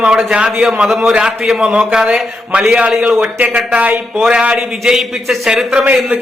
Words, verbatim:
അവിടെ ജാതിയോ മതമോ രാഷ്ട്രീയമോ നോക്കാതെ മലയാളികൾ ഒറ്റക്കെട്ടായി പോരാടി വിജയിപ്പിച്ച ചരിത്രമേ ഇന്ന്